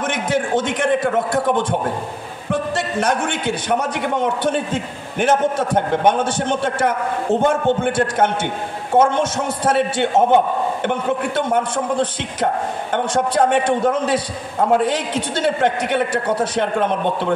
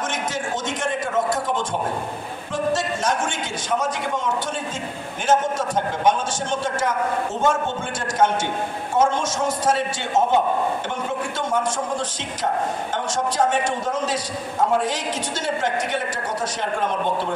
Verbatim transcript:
নাগরিকদের অধিকারের একটা রক্ষা কবচ হবে। প্রত্যেক নাগরিকের সামাজিক এবং অর্থনৈতিক নিরাপত্তা থাকবে। বাংলাদেশের মতো একটা ওভার পপুলেটেড কান্ট্রি, কর্মসংস্থানের যে অভাব এবং প্রকৃত মানসম্পন্ন শিক্ষা, এবং সবচেয়ে আমি একটা উদাহরণ দিই, আমার এই কিছুদিনের প্র্যাকটিক্যাল একটা কথা শেয়ার করে আমার বক্তব্য